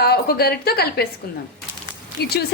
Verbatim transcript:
ఒక గరిటతో కలిపేసుకుందాం. ఇది చూసే